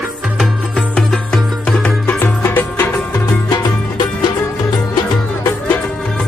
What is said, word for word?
(no speech)